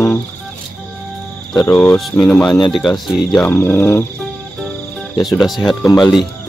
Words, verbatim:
terus minumannya dikasih jamu, ya sudah sehat kembali.